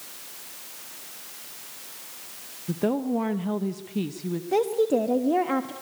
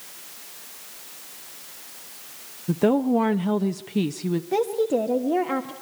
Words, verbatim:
But though Huarn held his peace, he was... This he did a year after...